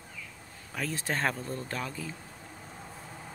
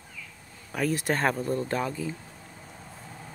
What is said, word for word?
I used to have a little doggy.